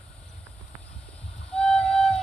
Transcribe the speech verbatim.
(no speech)